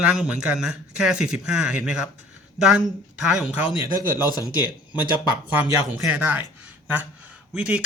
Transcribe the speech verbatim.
ล่างก็เหมือนกันนะแค่สี่สิบห้าเห็นไหมครับด้านท้ายของเขาเนี่ยถ้าเกิดเราสังเกตมันจะปรับความยาวของแค่ได้นะวิธี